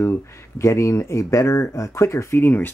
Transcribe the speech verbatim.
getting a better, uh, quicker feeding response.